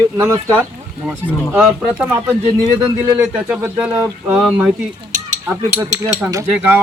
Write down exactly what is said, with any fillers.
नमस्कार. नमस्कार. प्रथम आपण जे निवेदन दिलेले त्याच्याबद्दल माहिती आपली प्रतिक्रिया सांगा. जे गाव